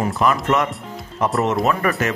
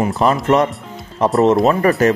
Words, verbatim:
cornflour, அப்புறம் ஒரு ஒன்றரை டேபிள்